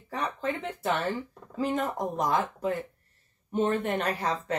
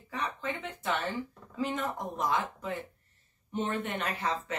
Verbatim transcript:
got quite a bit done. I mean, not a lot, but more than I have been